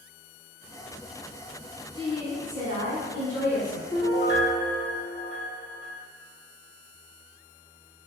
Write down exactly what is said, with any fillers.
Die Sedai enjoy it.